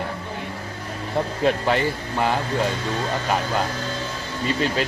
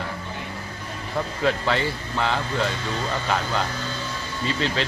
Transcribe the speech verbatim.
ครับเกิดไปมาเพื่อดูอากาศว่ามีเป็นไป